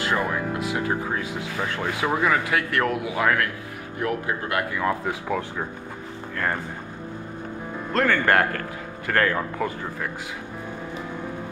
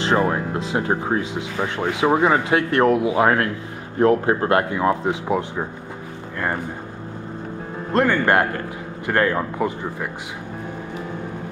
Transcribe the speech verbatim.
showing the center crease especially. So we're going to take the old lining, the old paper backing off this poster and linen back it today on Poster Fix.